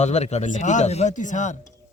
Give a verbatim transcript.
দশ বার কাটলে ঠিক আছে ভাই তুই স্যার